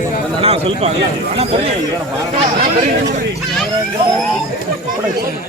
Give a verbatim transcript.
ಸ್ವಲ್ಪ